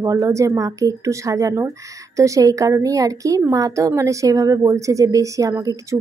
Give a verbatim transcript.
বলো যে মাকে একটু সাজানোর, তো সেই কারণেই আর কি মা তো মানে সেইভাবে বলছে যে বেশি আমাকে কিছু